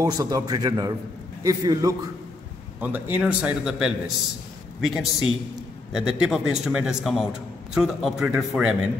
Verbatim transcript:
force of the obturator nerve. If you look on the inner side of the pelvis, we can see that the tip of the instrument has come out through the obturator foramen